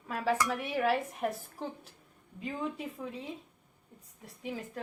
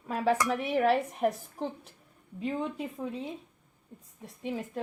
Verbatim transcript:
My basmati rice has cooked beautifully. It's the steam is still